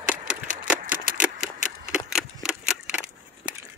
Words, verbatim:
(no speech)